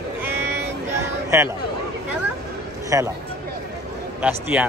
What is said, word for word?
And um, Hela. Hela? Hela. That's the answer.